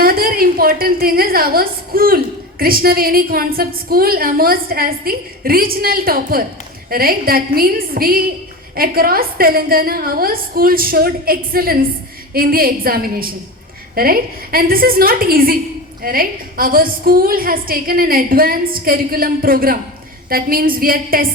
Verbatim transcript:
Another important thing is our school, Krishnaveni Concept School emerged as the regional topper, right? That means we across Telangana, our school showed excellence in the examination, right? And this is not easy, right? Our school has taken an advanced curriculum program. That means we are testing